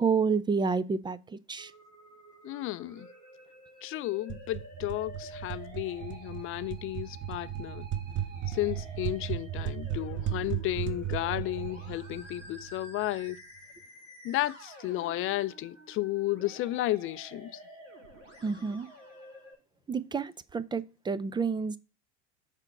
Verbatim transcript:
Whole V I P package. Hmm. True, but dogs have been humanity's partner since ancient time too. Hunting, guarding, helping people survive. That's loyalty through the civilizations. Mhm. The cats protected grains